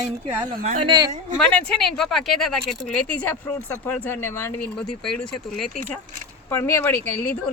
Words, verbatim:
અને મને છે ને પપ્પા કહેતા હતા કે તું લેતી જા ફ્રૂટ સફરજન ને માંડવી ને બધું પડ્યું છે તું લેતી જા, પણ મેં વળી કઈ લીધું